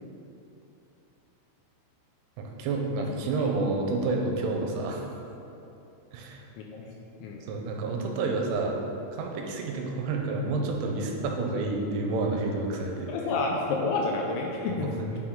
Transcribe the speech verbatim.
なんか今日、なんか昨日も一昨日も今日もさ、みうん、そう、なんか一昨日はさ、完璧すぎて困るからもうちょっとミスった方がいいっていうモアのフィードバックされて、それさ、そのモアじゃなくね？